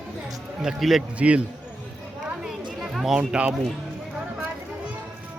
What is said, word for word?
Nakki Lake Jheel, mount Abu.